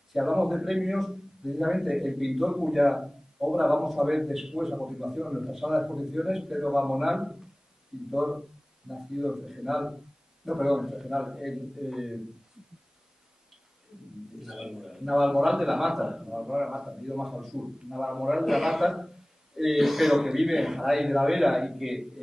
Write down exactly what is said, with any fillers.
Si hablamos de premios, precisamente el pintor cuya obra vamos a ver después, a continuación, en nuestra sala de exposiciones, Pedro Gamonal, pintor nacido en Fregenal, no, perdón, en Fregenal, en eh, Navalmoral. Navalmoral de la Mata, Navalmoral de la Mata, me he ido más al sur, Navalmoral de la Mata, eh, pero que vive en Jaray de la Vera y que